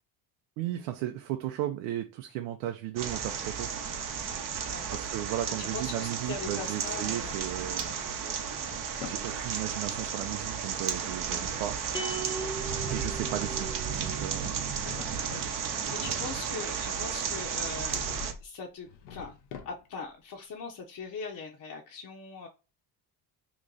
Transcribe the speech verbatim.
Oui, enfin, c'est Photoshop et tout ce qui est montage vidéo, montage photo. Parce que voilà, comme Tu je dis, penses la que c'est musique, heu, j'ai tellement essayé, c'est j'ai aucune imagination sur la musique, donc heu, je j'arrive pas et je sais pas dessiner, donc heu mais tu penses que tu penses que, heu, ça te enfin, ah, enfin, forcément ça te fait rire, il y a une réaction, heu